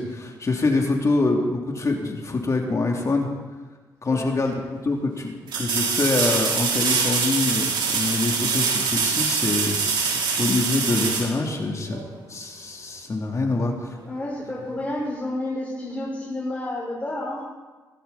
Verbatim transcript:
je fais des photos, beaucoup de photos avec mon iPhone. Quand je regarde les photos que, tu, que je fais euh, en Californie, les photos que tu fais ici, au niveau de l'éclairage, ça n'a rien à voir. Ouais, c'est pas pour rien qu'ils ont mis les studios de cinéma là-bas. Hein.